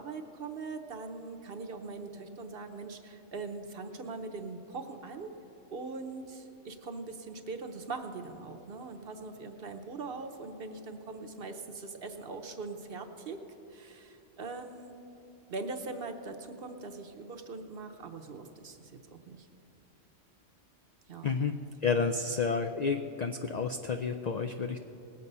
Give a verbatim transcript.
Arbeit komme, dann kann ich auch meinen Töchtern sagen, Mensch, ähm, fangt schon mal mit dem Kochen an und ich komme ein bisschen später und das machen die dann auch, ne? Und passen auf ihren kleinen Bruder auf und wenn ich dann komme, ist meistens das Essen auch schon fertig. Ähm, wenn das dann mal dazu kommt, dass ich Überstunden mache, aber so oft ist es jetzt auch nicht. Ja, mhm. Ja, das ist ja eh ganz gut austariert bei euch, würde ich